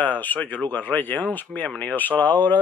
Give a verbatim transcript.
Soy yo, Lucas Reyes, bienvenidos a la hora